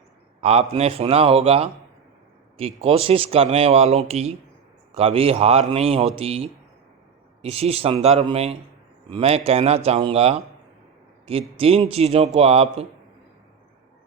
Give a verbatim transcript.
आपने सुना होगा कि कोशिश करने वालों की कभी हार नहीं होती। इसी संदर्भ में मैं कहना चाहूँगा कि तीन चीज़ों को आप